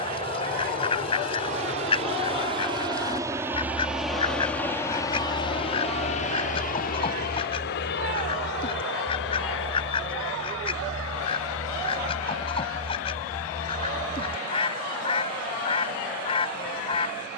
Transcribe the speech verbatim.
(no speech)